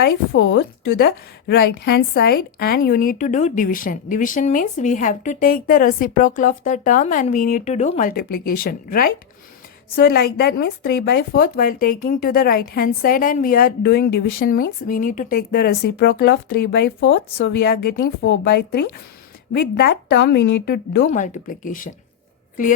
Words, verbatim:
by four to the right hand side and you need to do division. Division means we have to take the reciprocal of the term and we need to do multiplication, right? So like that means three by four while taking to the right hand side and we are doing division means we need to take the reciprocal of three by four. So we are getting four by three. With that term we need to do multiplication. Clear?